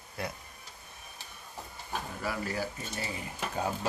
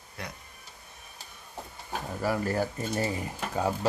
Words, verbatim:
Ya. Sekarang lihat ini kabel.